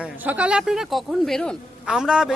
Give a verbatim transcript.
সকালে আপনারা কখন বেরোন? আমরা